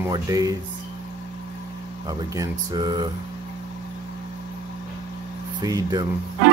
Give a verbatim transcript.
More days, I begin to feed them